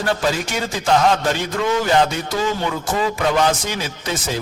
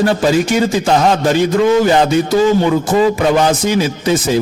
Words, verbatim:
परिकीर्तितः दरिद्रो व्याधितो मूर्खो प्रवासी नित्य सेवा।